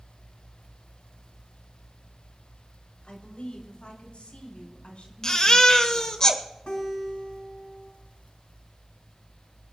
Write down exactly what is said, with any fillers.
I believe if I could see you, I should know.